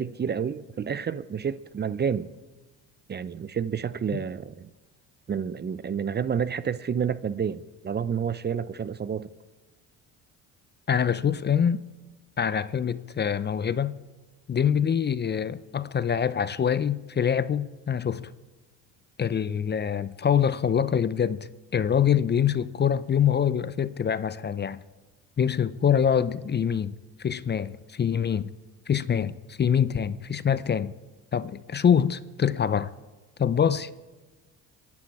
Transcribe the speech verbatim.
كتير قوي، وفي الاخر مشيت مجاني. يعني مشيت بشكل من من غير ما النادي حتى يستفيد منك ماديا، على الرغم ان هو شايلك وشال اصاباتك. أنا بشوف إن على كلمة آه، موهبة، ديمبلي آه، أكتر لاعب عشوائي في لعبه أنا شفته. الفاولة الخلاقة اللي بجد، الراجل بيمسك الكرة يوم ما هو بيبقى فت بقى مثلا يعني، بيمسك الكرة يقعد يمين في شمال في يمين في شمال في يمين تاني في شمال تاني. طب شوط تطلع بره، طب باصي